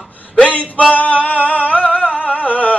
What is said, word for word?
ויתברך